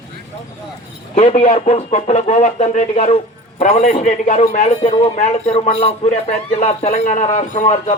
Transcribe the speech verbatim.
KBR pulls Koppula Govardhan Reddy గారు, ప్రవలేష్ రెడ్డి గారు, మేళచెరువు మేళచెరువు మండలం, సూర్యాపేట జిల్లా, తెలంగాణ రాష్ట్రం వారి